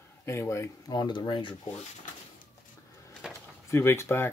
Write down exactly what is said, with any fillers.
Anyway, on to the range report. A few weeks back,